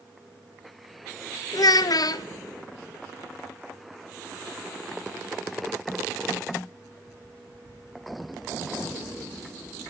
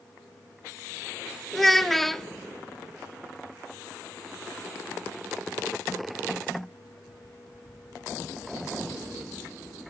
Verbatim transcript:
Mama.